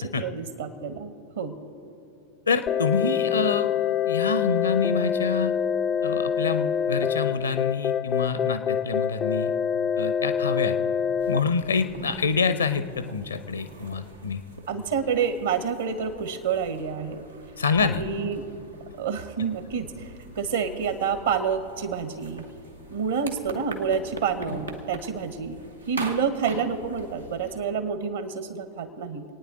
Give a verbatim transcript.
चित्र दिसतं आपल्याला. हो. तर तुम्ही अ, ह्या हंगामी भाज्या अ, आपल्या घरच्या मुलांनी किंवा नात्यातल्या मुलांनी अ, त्या खाव्यात म्हणून काही आयडियाज आहेत का तुमच्याकडे किंवा तुम्ही आमच्याकडे माझ्याकडे तर पुष्कळ आयडिया आहेत सांगा ना? आणि अ, नक्कीच. कसं आहे, की आता पालकची भाजी, मुळं असतो ना, मुळ्याची पानं, त्याची भाजी, ही मुलं खायला नको म्हणतात. बऱ्याच वेळेला मोठी माणसंसुद्धा खात नाहीत.